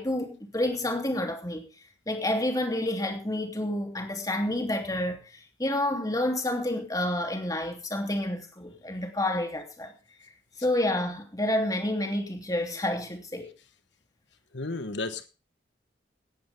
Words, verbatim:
to bring something out of me. Like everyone really helped me to understand me better, you know, learn something uh, in life, something in the school, in the college as well. So yeah, there are many, many teachers, I should say. Hmm, that's